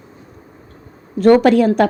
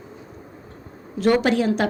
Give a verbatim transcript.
जोपर्यंत